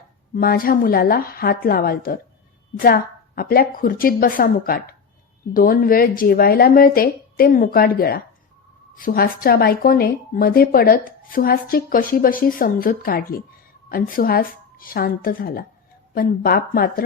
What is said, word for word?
माझ्या मुलाला हात लावाल तर. जा आपल्या खुर्चीत बसा मुकाट. दोन वेळ जेवायला मिळते ते मुकाट गिळा. सुहासच्या बायकोने मध्ये पडत सुहासची कशी बशी समजूत काढली आणि सुहास शांत झाला. पण बाप मात्र